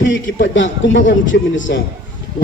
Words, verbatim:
พี่กิปัจบะกุมองค์ชิมินิสา